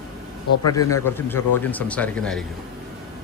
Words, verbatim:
Operate ചെയ്യുന്നതിനെക്കുറിച്ച് mister Rojin സംസാരിക്കുന്നതായിരിക്കും.